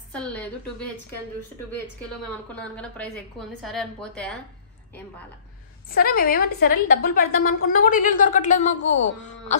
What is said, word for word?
అస్సలు లేదు. Two BHK అని చూస్తే టూ బిహెచ్కేలో మేము అనుకున్నాను కానీ ప్రైస్ ఎక్కువ ఉంది. సరే అని పోతే ఏం బాల. సరే మేమేమంటే సరే డబ్బులు పెడదాం అనుకున్నా కూడా ఇల్లు దొరకట్లేదు మాకు. ఆ